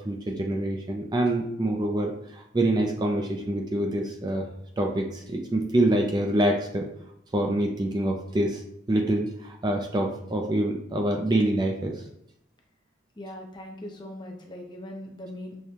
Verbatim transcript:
future generation. And moreover, very nice conversation with you. This uh, topics it feel like a relaxed for me thinking of this little uh, stuff of even our daily life is. Yeah, thank you so much. Like even the main